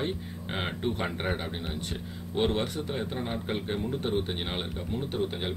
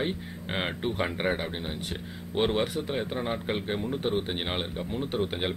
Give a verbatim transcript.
by two hundred அப்படினு வந்துச்சு. ஒரு வருஷத்துல எத்தனை நாட்களுக்கு முன்னூற்று அறுபத்தைந்து நாள் இருக்கு. முன்னூற்று அறுபத்தைந்து